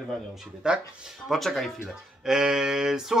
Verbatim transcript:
u siebie, tak? Poczekaj chwilę. Eee, słuchaj.